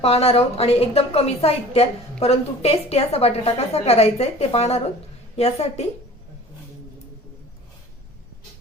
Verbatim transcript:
पाहणार आहोत आणि एकदम कमी साहित्य परंतु टेस्टी असा बटाटा कसा करायचा आहे ते पाहणार आहोत। यासाठी